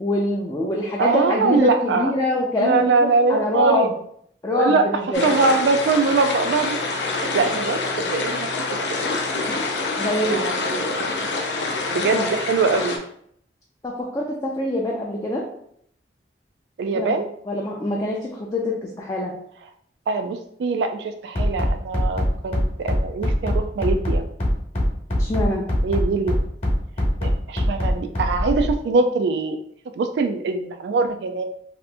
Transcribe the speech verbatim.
وال... والحاجات اه العجيبه لا الكبيره والكلام لا ده لا كله لا لا انا رعب، خالص. رعب لا بالنسبه لي. طبعا ده كله لا ما لا زي المصري. بجد حلوة قوي. طب فكرت تسافري اليابان قبل كده ولا اليابان ولا ما ما كانتش في خطتك استحاله؟ آه بصي لا مش استحالة، أنا كنت آه، نفسي أروح ماليزيا. اشمعنى؟ هي دي اللي اشمعنى دي عايزة أشوف هناك ال... بصي ال- المعمار هناك